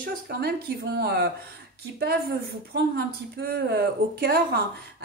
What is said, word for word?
choses quand même qui vont, euh, qui peuvent vous prendre un petit peu euh, au cœur.